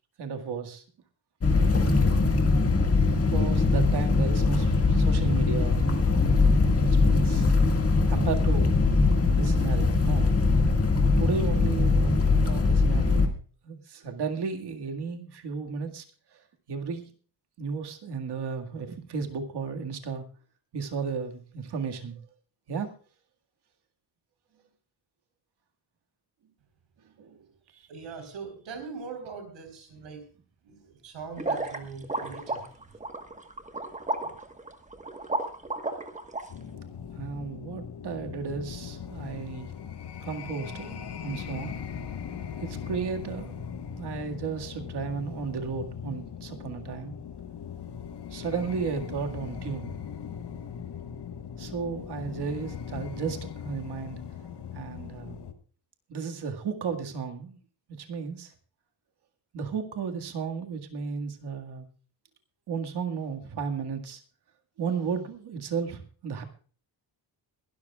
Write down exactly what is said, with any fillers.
kind of was. Because that time there is no so- social media, which means compared to this scenario. No, today only when we talk the scenario, suddenly any few minutes, every news and the Facebook or Insta, we saw the information. Yeah, Yeah, so tell me more about this like song that you created. um, what I did is I composed one song. It's creator. I just driving on the road once upon a time. Suddenly I thought on tune. So I just I just remind and uh, this is the hook of the song, which means the hook of the song, which means uh, one song no five minutes, one word itself the